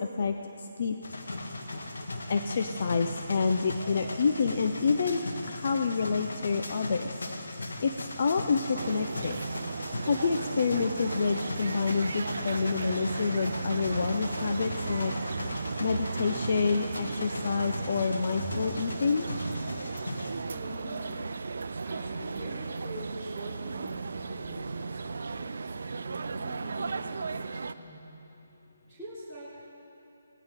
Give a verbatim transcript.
affect sleep, exercise, and you know eating, and even how we relate to others. It's all interconnected. Have you experimented with combining digital minimalism with other wellness habits like meditation, exercise, or mindful eating?